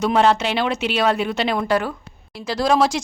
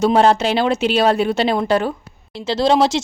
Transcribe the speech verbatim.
దుమ్మరాత్రి అయినా కూడా తిరిగే వాళ్ళు తిరుగుతూనే ఉంటారు. ఇంత దూరం వచ్చి